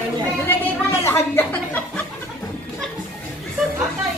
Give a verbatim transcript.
Nilagay mo na lahat yan.